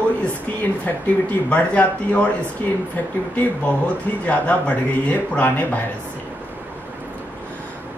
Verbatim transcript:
तो इसकी इन्फेक्टिविटी बढ़ जाती है और इसकी इन्फेक्टिविटी बहुत ही ज़्यादा बढ़ गई है पुराने वायरस से।